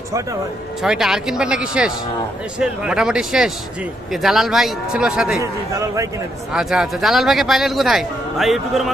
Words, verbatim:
ছয়টা ভাই। ছয়টা। আর কিনবেন নাকি শেষ? শেষ ভাই, মোটামুটি শেষ। জি। জালাল ভাই ছিল সাথে? জি জি, জালাল ভাই কিনে দিয়েছে। আচ্ছা আচ্ছা, জালাল ভাইকে পাইলেন কোথায় ভাই? ইউটিউবের